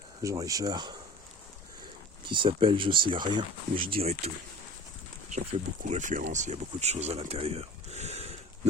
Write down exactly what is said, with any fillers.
Jean-Richard, qui s'appelle Je sais rien, mais je dirai tout. J'en fais beaucoup référence, il y a beaucoup de choses à l'intérieur.